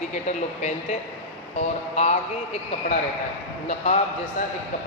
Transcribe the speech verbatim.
cricketer लोग पहनते और आगे एक कपड़ा रहता है, नकाब जैसा एक कपड़ा